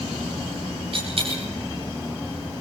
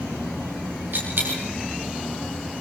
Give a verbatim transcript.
(no speech)